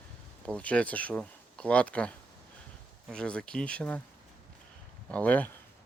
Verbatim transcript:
Получається, що кладка вже закінчена, але